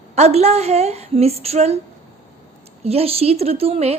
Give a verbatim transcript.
अगला है मिस्ट्रल। यह शीत ऋतु में